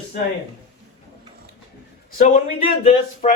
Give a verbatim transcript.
Just saying. So when we did this,